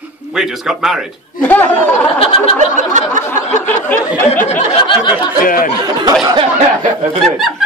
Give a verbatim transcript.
We just got married. Ten. That's it.